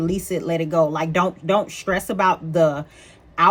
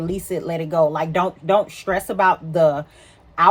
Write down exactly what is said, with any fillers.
release it, let it go. Like, don't don't stress about the